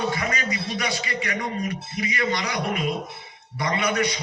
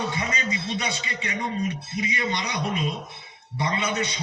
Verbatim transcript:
ওখানে দীপু দাসকে কেন পুড়িয়ে মারা হলো বাংলাদেশ